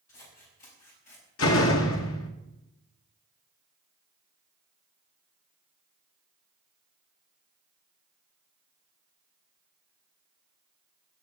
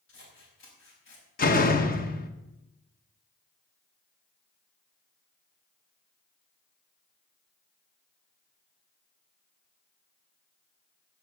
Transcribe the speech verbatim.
(no speech)